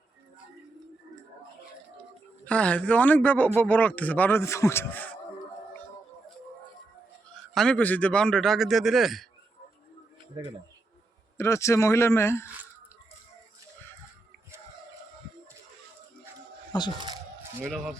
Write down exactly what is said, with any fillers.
হ্যাঁ হ্যাঁ অনেক বড় লাগতেছে বাউন্ডারি সমস্যা। আমি কইছি যে বাউন্ডারিটা আগে দিয়ে দিলে। এটা হচ্ছে মহিলার মেয়ে। আসো মহিলা